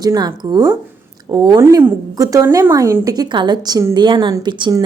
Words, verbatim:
నాకు ఓన్లీ ముగ్గుతోనే మా ఇంటికి కళ వచ్చింది అని అనిపించింది.